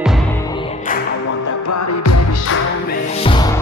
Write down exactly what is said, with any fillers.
I want that body, baby, show me.